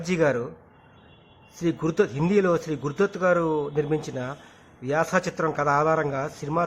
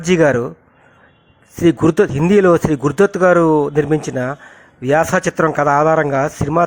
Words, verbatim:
G గారు శ్రీ గురుదత్ హిందీలో శ్రీ గురుదత్ గారు నిర్మించిన వ్యాస చిత్రం కథ ఆధారంగా సినిమా